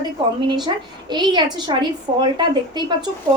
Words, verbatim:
Combination. এই আছে শাড়ির ফলটা, দেখতেই পাচ্ছ